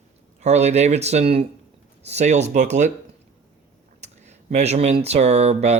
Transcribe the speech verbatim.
Harley Davidson sales booklet. Measurements are about